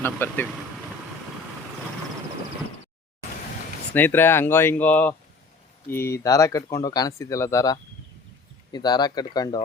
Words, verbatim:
ನಾವು ಬರ್ತೀವಿ ಸ್ನೇಹಿತರೆ. ಹಂಗೋ ಹಿಂಗೋ ಈ ದಾರ ಕಟ್ಕೊಂಡು ಕಾಣಿಸ್ತಿದ್ದಲ್ಲ ದಾರ, ಈ ದಾರ ಕಟ್ಕೊಂಡು